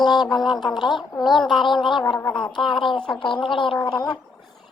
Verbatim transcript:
ಬಂದಂತಂದರೆ main ದಾರಿಯಿಂದಲೇ ಬರ್ಬೋದಾಗುತ್ತೆ. ಆದರೆ ಇದು ಸ್ವಲ್ಪ ಹಿಂದ್ಗಡೆ ಇರೋದ್ರಿಂದ